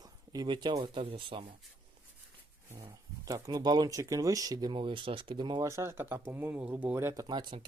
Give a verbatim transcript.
і витягувати так же само. Так, ну балончик він вищий, димової шашки. Димова шашка там, по-моєму, грубо говоря, п'ятнадцять сантиметрів.